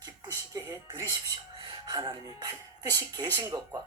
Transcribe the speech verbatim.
기쁘시게 해 드리십시오. 하나님이 반드시 계신 것과